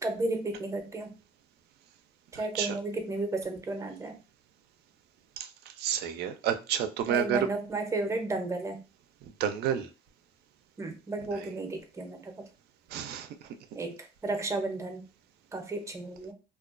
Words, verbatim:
कभी रिपीट नहीं करती हूँ, चाहे कोई अच्छा मूवी कितनी भी पसंद क्यों ना जाए। सही है। अच्छा तुम्हें लाइक अगर वन ऑफ माय फेवरेट दंगल है, दंगल बट वो भी नहीं नहीं देखती हूँ मैं तो कभी। एक रक्षाबंधन काफी अच्छी मूवी है।